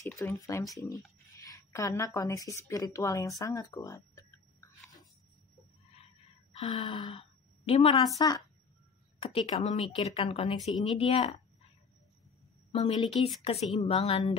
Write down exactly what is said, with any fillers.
si twin flames ini, karena koneksi spiritual yang sangat kuat. Dia merasa ketika memikirkan koneksi ini dia memiliki keseimbangan